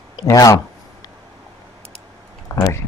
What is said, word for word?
Ja. Ay.